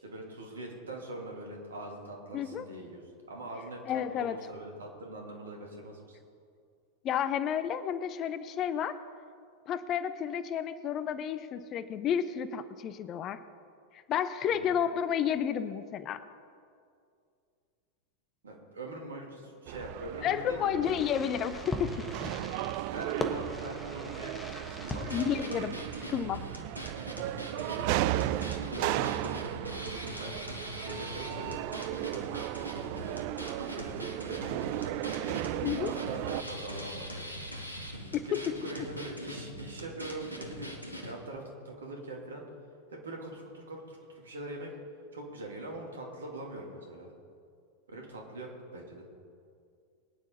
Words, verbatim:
İşte böyle tuzlu yedikten sonra da böyle ağzın Hı tatlansın hı. diye yiyorsun. Ama ağzın hep Evet, tatlı evet. olursa böyle tatlının anlamını da kaçırmaz mısın? Ya hem öyle hem de şöyle bir şey var. Pastaya da trileçe yemek zorunda değilsin sürekli. Bir sürü tatlı çeşidi var. Ben sürekli dondurma yiyebilirim mesela. Ne, ömrüm boyunca şey ömrüm boyunca Ömrüm değil de boyunca yiyebilirim. her gün her gün dondurma yiyebilirsin. Yiyebilirim. Sıkılmam. Hı hı. Geçen böyle böyle iş, iş yapıyorum ne bileyim yan tarafta takılırken falan hep böyle kutur kutur kutur kutur bir şeyler yemek çok güzel geliyor ama bu tatlı bulamıyorum mesela. Böyle bir tatlı yok bence de.